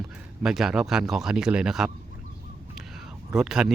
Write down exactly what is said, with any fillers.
บรรยากาศรอบคันของคันนี้กันเลยนะครับรถคันนี้